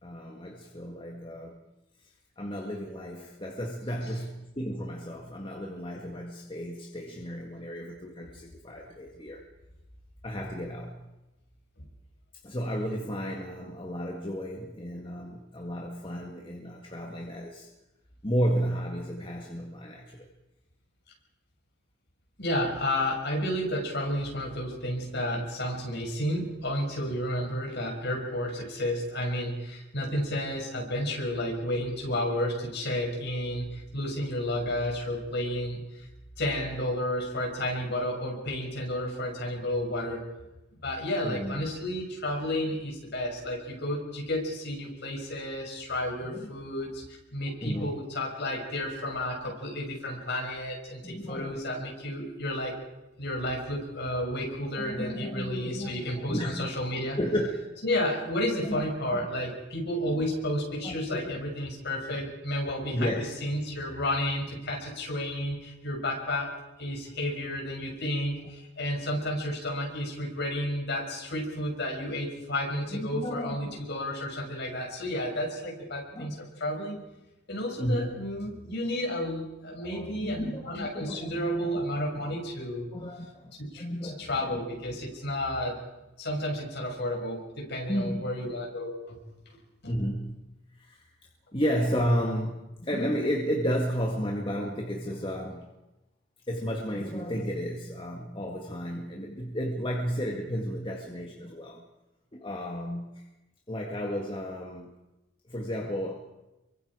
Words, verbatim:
Um, I just feel like uh, I'm not living life. That's that's that's just speaking for myself. I'm not living life if I just stay stationary in one area for three hundred sixty-five days a year. I have to get out. So I really find um, a lot of joy and um, a lot of fun in uh, traveling as more than a hobby, as a passion of mine, actually. Yeah, uh, I believe that traveling is one of those things that sounds amazing until you remember that airports exist. I mean, nothing says adventure like waiting two hours to check in, losing your luggage, or paying ten dollars for a tiny bottle, or paying ten dollars for a tiny bottle of water. But yeah, like Mm. honestly, traveling is the best. Like you go, you get to see new places, try weird foods, meet people who talk like they're from a completely different planet, and take photos that make you your like your life look uh, way cooler than it really is, so you can post on social media. So yeah, what is the funny part? Like people always post pictures like everything is perfect. Meanwhile, behind the Yes. scenes, you're running to catch a train. Your backpack is heavier than you think, and sometimes your stomach is regretting that street food that you ate five minutes ago for only two dollars or something like that. So yeah, that's like the bad things of traveling, and also that Mhm. mm, you need a l- maybe an, a considerable amount of money to to tr- to travel because it's not sometimes it's not affordable depending on where you want to go. Mhm. Yes, um, and I mean it, it does cost money, but I don't think it's as um, as much money as we think it is um, all the time. And it, it, like you said, it depends on the destination as well. Um, like I was, um, for example,